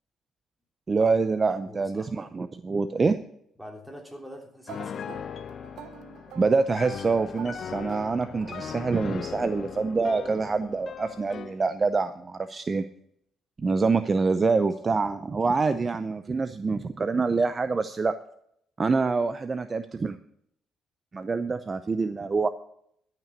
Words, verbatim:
اللي هو ايه ده؟ لا انت صح. جسمك مظبوط ايه. بعد ثلاث شهور بدأت تحس بالسخونة. بدات احس اه. وفي ناس، انا انا كنت في الساحل الساحل اللي فات ده، كذا حد وقفني قال لي لا جدع ما اعرفش ايه نظامك الغذائي وبتاع، هو عادي يعني، في ناس مفكرينها اللي هي حاجه، بس لا. انا واحد، انا تعبت في المجال ده، فهفيد اللي اروح